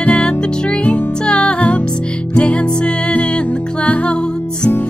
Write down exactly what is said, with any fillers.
at the treetops, dancing in the clouds.